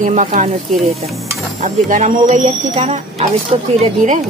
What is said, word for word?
ये मकान उसकी रेत अब भी गर्म हो गई अच्छी तरह। अब इसको धीरे धीरे